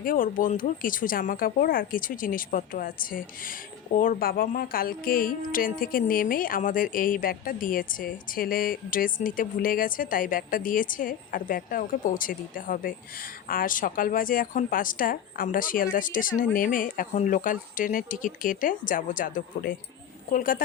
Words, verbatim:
ওর বন্ধুর কিছু জামা কাপড় আর কিছু জিনিসপত্র আছে। ওর বাবা মা কালকেই ট্রেন থেকে নেমেই আমাদের এই ব্যাগটা দিয়েছে। ছেলে ড্রেস নিতে ভুলে গেছে, তাই ব্যাগটা দিয়েছে, আর ব্যাগটা ওকে পৌঁছে দিতে হবে। আর সকাল বাজে এখন পাঁচটা। আমরা শিয়ালদা স্টেশনে নেমে এখন লোকাল ট্রেনের টিকিট কেটে যাব যাদবপুরে। কলকাতা